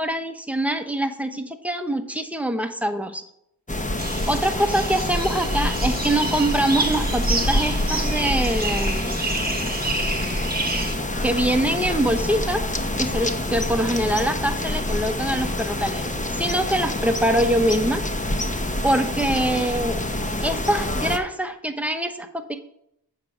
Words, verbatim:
adicional y la salchicha queda muchísimo más sabrosa. Otra cosa que hacemos acá es que no compramos las papitas estas de que vienen en bolsitas, que, se, que por lo general acá se le colocan a los perros calientes, sino que las preparo yo misma, porque esas grasas que traen esas papitas